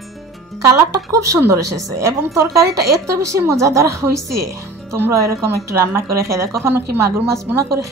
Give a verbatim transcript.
কালারটা খুব সুন্দর এসেছে এবং তরকারিটা এত বেশি মজাদার হয়েছে। তোমরা এরকম একটু রান্না করে খেয়ে দাও। কখনো কি মাগুর মাছ ভুনা করে